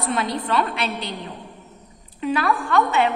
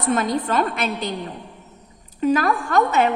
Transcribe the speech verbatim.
money from Antonio. Now, however,